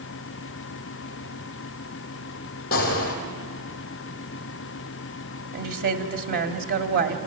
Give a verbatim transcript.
And you say that this man has got away.